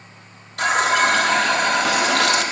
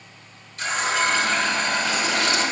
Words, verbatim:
(no speech)